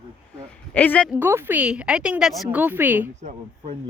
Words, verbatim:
Is that Goofy? I think that's Goofy. That one. Friendly.